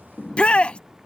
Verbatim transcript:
Good!